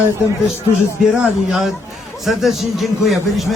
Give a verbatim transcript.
Tym też, którzy zbierali, ja serdecznie dziękuję. Byliśmy